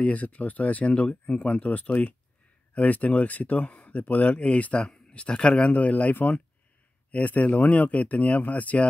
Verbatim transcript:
Y eso lo estoy haciendo en cuanto estoy, a ver si tengo éxito de poder. Ahí está, está cargando el iPhone. Este es lo único que tenía, hacía